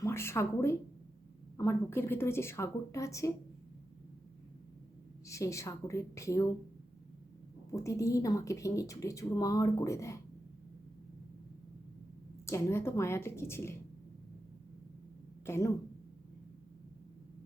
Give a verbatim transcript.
আমার সাগরে, আমার বুকের ভেতরে যে সাগরটা আছে, সেই সাগরের ঢেউ প্রতিদিন আমাকে ভেঙে চুরে চুরমার করে দেয়। কেন এত মায়া লেগেছিলে? কেন?